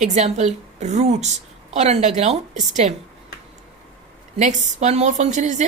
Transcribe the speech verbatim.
Example, roots or underground stem. Next, one more function is there.